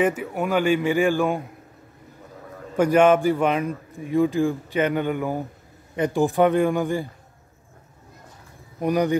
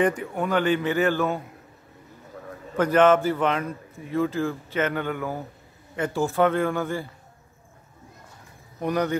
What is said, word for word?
ਤੇ ਉਹਨਾਂ ਲਈ ਮੇਰੇ ਵੱਲੋਂ ਪੰਜਾਬ ਦੀ ਵੰਡ यूट्यूब चैनल ਵੱਲੋਂ ਇਹ ਤੋਹਫਾ ਵੀ ਉਹਨਾਂ ਦੇ ਉਹਨਾਂ ਦੀ